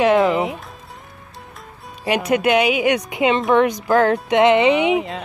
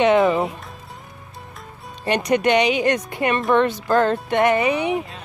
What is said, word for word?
Go. And today is Kimber's birthday. Oh, yeah.